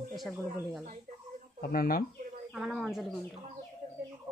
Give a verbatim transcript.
এসবগুলো বলে গেল। আপনার নাম? আমার নাম অঞ্জলি মন্ডল।